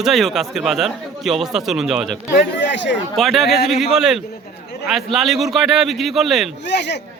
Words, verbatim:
যাই হোক আজকের বাজার কি অবস্থা চলুন যাওয়া যাক। কয় টাকা কেজি বিক্রি করলেন আজ লালি গুড়? কয় টাকা বিক্রি করলেন?